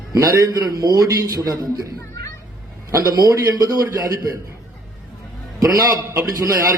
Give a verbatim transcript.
நரேந்திர மோடின்னு சொன்னார் தெரியும். அந்த மோடி என்பது ஒரு ஜாதி பெயர் தான். பிரணாப் அப்படின்னு சொன்னா யாருக்கு